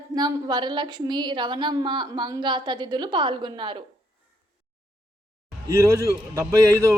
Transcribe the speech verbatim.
రత్నం, వరలక్ష్మి, రవణమ్మ, మంగ తదితరులు పాల్గొన్నారు. ఈరోజు డెబ్బై ఐదో